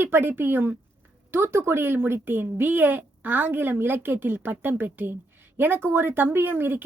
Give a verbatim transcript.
படிப்பையும் தூத்துக்குடியில் முடித்தேன். பிஏ ஆங்கிலம் இலக்கியத்தில் பட்டம் பெற்றேன். எனக்கு ஒரு தம்பியும் இருக்கிறார்.